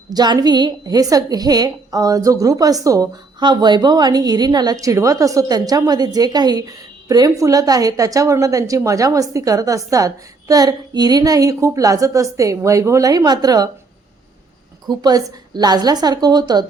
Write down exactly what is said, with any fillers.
जान्हवी हे सग हे जो ग्रुप असतो हा वैभव आणि इरिनाला चिडवत असतो. त्यांच्यामध्ये जे काही प्रेम फुलत आहे त्याच्यावरनं त्यांची मजा मस्ती करत असतात. तर इरिना ही खूप लाजत असते. वैभवलाही मात्र खूपच लाजल्यासारखं होतं.